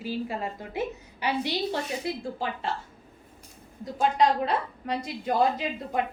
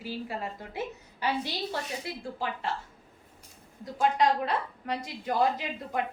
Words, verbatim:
Green colour తోటి. And దీనికి వచ్చేసి దుపట్టా దుపట్టా కూడా మంచి జార్జెట్ దుపట్టా.